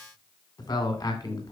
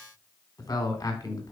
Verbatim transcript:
The fellow acting